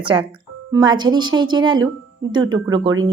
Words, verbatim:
যাক। মাঝারি সাইজের আলু দু টুকরো করে